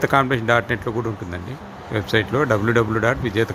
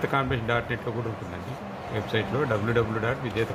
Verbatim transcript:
competition dot నెట్లో కూడా ఉంటుందండి వెబ్సైట్లో డబ్ల్యూడబ్ల్యూ డాట్ విజేత